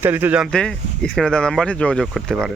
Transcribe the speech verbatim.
বিস্তারিত জানতে স্ক্রিনে দেওয়া নাম্বারে যোগাযোগ করতে পারেন।